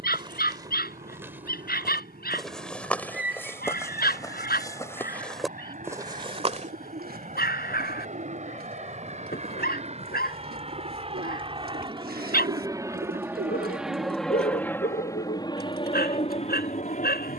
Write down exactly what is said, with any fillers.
(no speech)